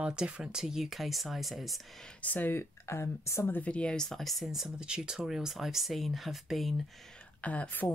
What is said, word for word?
are different to U K sizes. So um, some of the videos that I've seen, some of the tutorials that I've seen have been uh, four